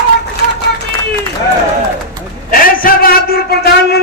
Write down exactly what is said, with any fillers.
ऐसा बहादुर प्रधानमंत्री